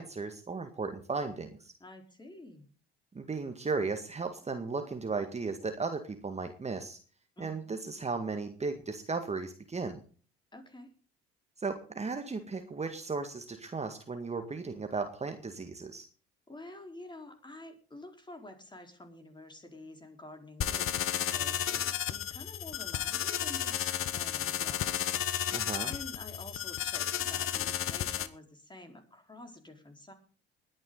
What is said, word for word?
answers or important findings. I see. Being curious helps them look into ideas that other people might miss, and this is how many big discoveries begin. Okay. So, how did you pick which sources to trust when you were reading about plant diseases? Well, you know, I looked for websites from universities and gardening tips because they seem kind of more reliable than just random blogs. Uh huh. And I also checked that the information was the same across the different sites.